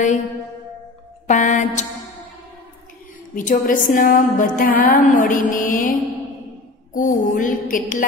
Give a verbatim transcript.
પાંચ। બીજો પ્રશ્ન, બધા મળીને કુલ કેટલા